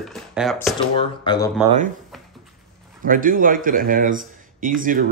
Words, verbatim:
App Store. I love mine. I do like that it has easy to